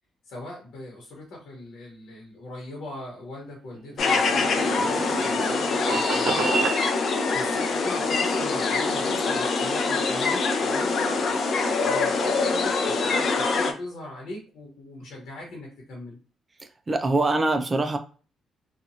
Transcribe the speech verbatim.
سواء بأسرتك ال ال القريبة والدك، والدتك، وسيلة التواصل الوحيدة الأصلًا الاجتماعي اللي موجودة آآ أصلًا ابتدت ابتدت تظهر عليك و ومشجعاك إنك تكمّل؟ لأ، هو أنا بصراحة